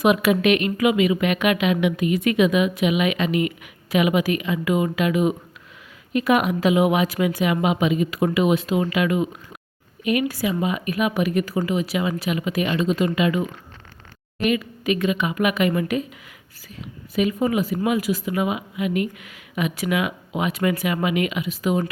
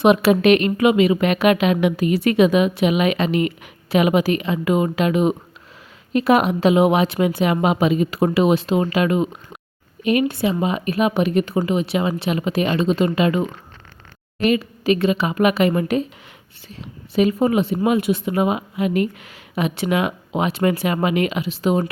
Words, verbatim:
Work అంటే ఇంట్లో మీరు పేకాట ఆడినంత ఈజీ కదా చెల్లాయ్ అని చలపతి అంటూ ఉంటాడు. ఇక అంతలో వాచ్మెన్ శాంబా పరిగెత్తుకుంటూ వస్తూ ఉంటాడు. ఏంటి శాంబా ఇలా పరిగెత్తుకుంటూ వచ్చావని చలపతి అడుగుతుంటాడు. గేట్ దగ్గర కాపలా కాయమంటే సెల్ ఫోన్లో సినిమాలు చూస్తున్నావా అని అర్చన వాచ్మెన్ శాంబాని అరుస్తూ ఉంటాడు.